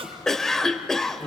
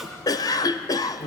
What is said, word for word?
(no speech)